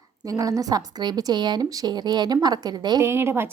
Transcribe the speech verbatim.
നിങ്ങളൊന്ന് സബ്സ്ക്രൈബ് ചെയ്യാനും ഷെയർ ചെയ്യാനും മറക്കരുതേ. തേങ്ങയുടെ പച്ച